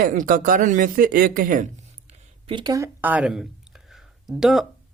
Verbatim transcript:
का कारण में से एक है। फिर क्या है आर्म, द